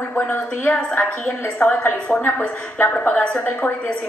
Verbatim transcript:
Muy buenos días. Aquí en el estado de California, pues la propagación del COVID diecinueve